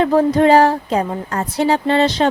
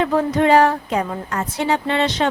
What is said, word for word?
বন্ধুরা, কেমন আছেন আপনারা সবাই?